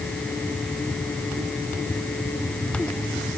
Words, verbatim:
(no speech)